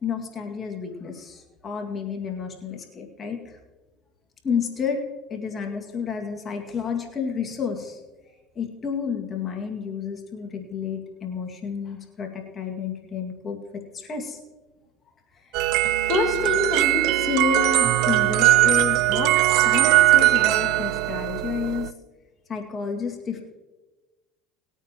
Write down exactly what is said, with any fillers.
nostalgia as weakness or maybe an emotional escape, right? Instead, it is understood as a psychological resource, a tool the mind uses to regulate emotions, protect identity, and cope with stress. First thing I would say in this is what science says about nostalgia is psychologists def-